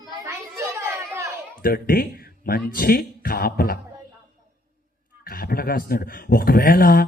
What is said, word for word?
దొడ్డి మంచి కాపల కాపలా కాస్తున్నాడు. ఒకవేళ